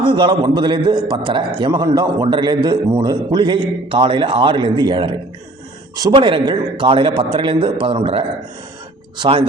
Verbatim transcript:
ராகு காலம் ஒன்பதுலேருந்து பத்தரை, யமகண்டம் ஒன்றரைலேருந்து மூணு, குளிகை காலையில் ஆறுலேருந்து ஏழரை. சுப நேரங்கள் காலையில் பத்தரைலேருந்து பதினொன்றரை, சாயந்தரம்